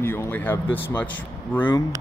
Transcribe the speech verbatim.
You only have this much room